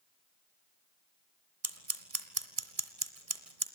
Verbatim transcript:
(no speech)